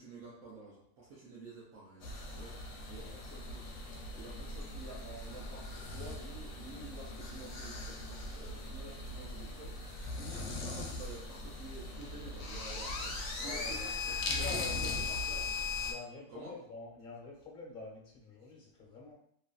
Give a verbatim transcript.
Tu ne gagnes pas d'argent. Parce que tu ne les aides pas. Hein. Il y a quelque chose qui a un impact. Moi, je dis parce que sinon c'est le fait. Il y a un vrai problème dans la médecine aujourd'hui, c'est que vraiment,